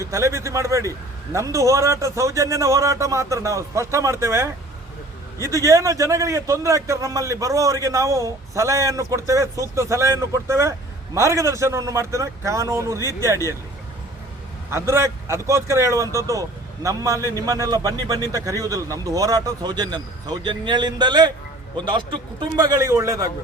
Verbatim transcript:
ತಲೆಬಿಸಿ ಮಾಡಬೇಡಿ. ನಮ್ದು ಹೋರಾಟ ಸೌಜನ್ಯನ ಹೋರಾಟ ಮಾತ್ರ, ನಾವು ಸ್ಪಷ್ಟ ಮಾಡ್ತೇವೆ. ಇದು ಏನು ಜನಗಳಿಗೆ ತೊಂದರೆ ಆಗ್ತಾರೆ, ನಮ್ಮಲ್ಲಿ ಬರುವವರಿಗೆ ನಾವು ಸಲಹೆಯನ್ನು ಕೊಡ್ತೇವೆ, ಸೂಕ್ತ ಸಲಹೆಯನ್ನು ಕೊಡ್ತೇವೆ, ಮಾರ್ಗದರ್ಶನವನ್ನು ಮಾಡ್ತೇವೆ ಕಾನೂನು ರೀತಿಯ ಅಡಿಯಲ್ಲಿ. ಅದರ ಅದಕ್ಕೋಸ್ಕರ ಹೇಳುವಂಥದ್ದು, ನಮ್ಮಲ್ಲಿ ನಿಮ್ಮನ್ನೆಲ್ಲ ಬನ್ನಿ ಬನ್ನಿ ಅಂತ ಕರೆಯುವುದಿಲ್ಲ. ನಮ್ದು ಹೋರಾಟ ಸೌಜನ್ಯ, ಸೌಜನ್ಯದಿಂದಲೇ ಒಂದಷ್ಟು ಕುಟುಂಬಗಳಿಗೆ ಒಳ್ಳೇದಾಗಬೇಕು.